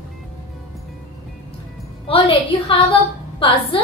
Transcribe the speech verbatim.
Alright, you have a puzzle.